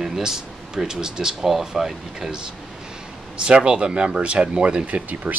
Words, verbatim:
And this bridge was disqualified because several of the members had more than fifty percent